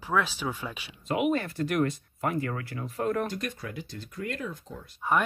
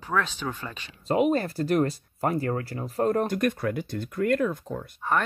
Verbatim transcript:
Press the reflection. So all we have to do is find the original photo, to give credit to the creator, of course. Hide